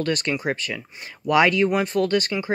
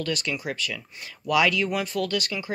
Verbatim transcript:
disk encryption. Why do you want full disk encryption?